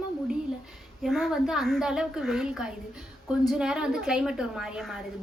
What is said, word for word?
முடியல. ஏன்னா வந்து அந்த அளவுக்கு வெயில் காயுது. கொஞ்ச நேரம் வந்து கிளைமேட் ஒரு மாதிரியே மாறுது.